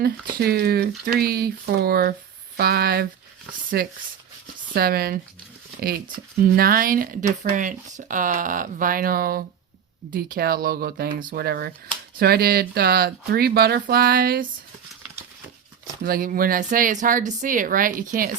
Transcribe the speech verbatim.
One, two, three, four, five, six, seven, eight, nine different uh, vinyl decal logo things, whatever. So I did uh, three butterflies. Like when I say it's hard to see it, right? You can't